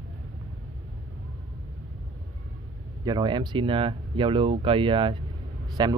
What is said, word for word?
Giờ rồi em xin uh, giao lưu cây uh, xem